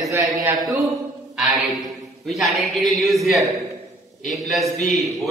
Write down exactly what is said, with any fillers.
That's why we have to add it. Which identity will use here? A plus B.